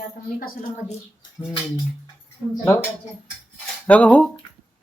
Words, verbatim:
आता मी कशाला मध्ये हम्म तुमच्या